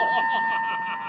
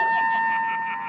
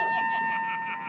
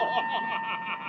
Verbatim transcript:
(no speech)